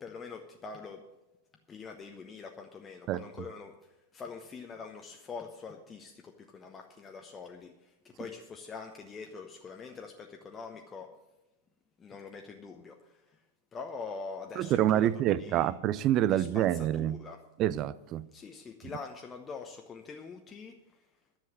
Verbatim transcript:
perlomeno ti parlo prima dei duemila quantomeno, quando ancora erano, fare un film era uno sforzo artistico più che una macchina da soldi, che poi ci fosse anche dietro sicuramente l'aspetto economico, non lo metto in dubbio, però adesso Questo era una ricerca a prescindere di dal genere. spazzatura. Esatto. Sì, sì, ti lanciano addosso contenuti